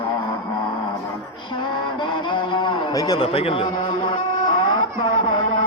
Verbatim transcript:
పైకి వెళ్ళరా పైకి వెళ్ళి